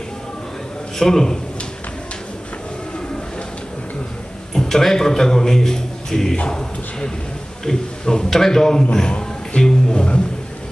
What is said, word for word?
Sono i tre protagonisti, non, tre donne e un uomo,